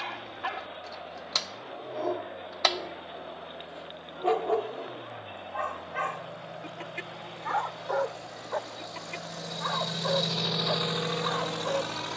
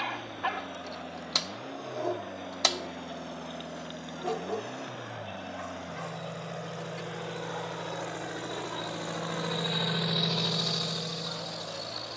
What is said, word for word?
(no speech)